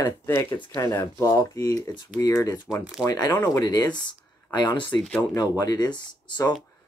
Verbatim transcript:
kind of thick, it's kind of bulky, it's weird, it's one point. I don't know what it is. I honestly don't know what it is. So,